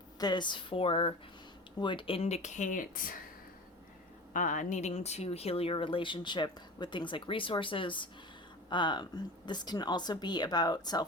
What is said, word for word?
this for would indicate uh, needing to heal your relationship with things like resources. Um, this can also be about self